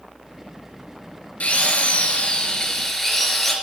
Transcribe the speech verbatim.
(no speech)